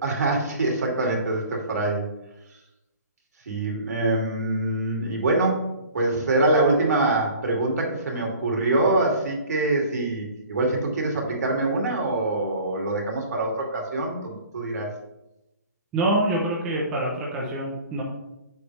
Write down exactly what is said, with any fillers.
Ajá, sí, exactamente, de este fray. Sí, em, y bueno, pues era la última pregunta que se me ocurrió, así que si, igual si tú quieres aplicarme una o lo dejamos para otra ocasión, tú, tú dirás. No, yo creo que para otra ocasión, no.